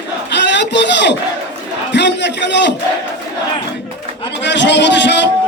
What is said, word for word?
আমাদের সভাপতি সাহেব